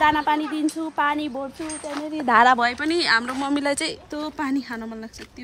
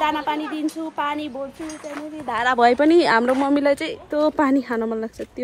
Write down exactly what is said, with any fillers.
दाना पानी दिन्छु, पानी भर्छु। त्यहाँनेरि धारा भए पनि हाम्रो मम्मीलाई चाहिँ त्यो पानी खान मन लाग्छ। त्यो